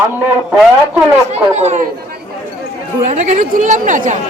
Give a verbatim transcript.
সামনের পথ লক্ষ্য করে ঘোড়াটা কেন তুললাম না যা